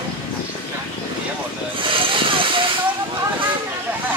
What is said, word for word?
เสียหมดเลย